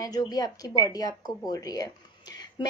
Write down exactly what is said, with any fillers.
जो भी आपकी बॉडी आपको बोल रही है।